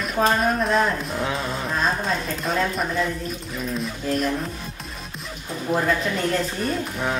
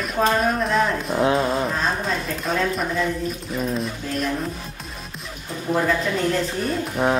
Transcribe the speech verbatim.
పెట్టుకోవడం కదా మరి పెట్టుకోలేని పండుగ ఇది వేయాలని గోరుగట్ట నీళ్ళేసి